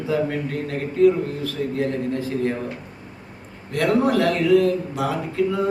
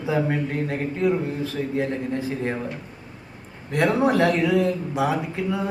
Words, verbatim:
എത്താൻ വേണ്ടി negative reviews എഴുതിയാൽ എങ്ങനെ ശരിയാവുക? വേറൊന്നുമല്ല, ഇത് ബാധിക്കുന്നത്